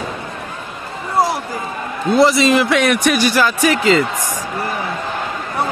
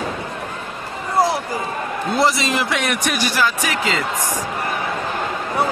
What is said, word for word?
We wasn't even paying attention to our tickets.